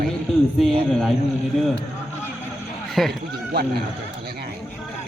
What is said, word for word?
ตื่นเซ่หลายมือเลยเด้อวันง่าย